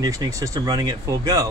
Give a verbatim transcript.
conditioning system running at full go.